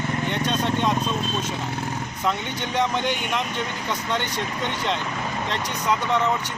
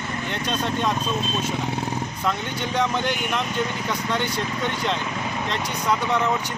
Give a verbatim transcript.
याच्यासाठी आजचं उपोषण आहे. सांगली जिल्ह्यामध्ये इनाम जमिनी कसणारे शेतकरी जे आहेत त्याची सातबारावरची